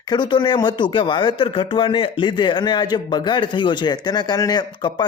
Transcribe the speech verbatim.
ખેડૂતોને એમ હતું કે વાવેતર ઘટવાને લીધે અને આ જે બગાડ થયો છે તેના કારણે કપાસ